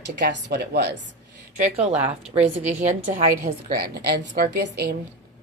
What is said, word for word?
to guess what it was. Draco laughed, raising a hand to hide his grin, and Scorpius aimed